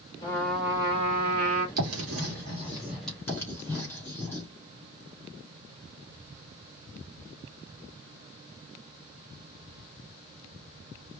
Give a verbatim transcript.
(no speech)